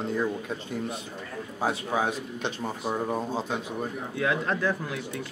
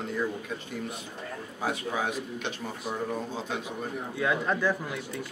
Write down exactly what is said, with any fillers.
In the year, will catch teams by surprise, catch them off guard at all offensively? Yeah, I, I definitely think